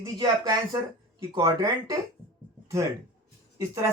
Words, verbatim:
दीजिए आपका आंसर कि क्वाड्रेंट थर्ड। इस तरह